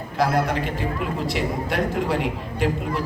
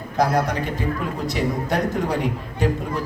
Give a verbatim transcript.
కానీ అతనికి టెంపుల్కి వచ్చే దళితుడు అని టెంపుల్కి